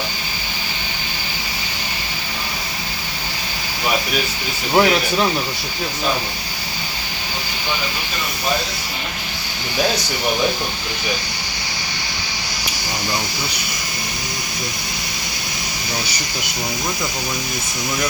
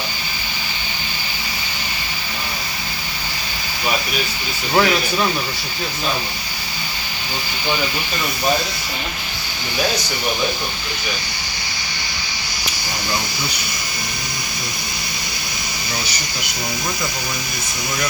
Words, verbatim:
dva, trys, trys, septyni. Va ir atsiranda kažkokie žemė. Nu, šito nedukteriaus bairis, ne? Tu neesi valai toks gražiai. A, gal prieš... Gal šitą šlangutę pabandysiu. Nu, gerai.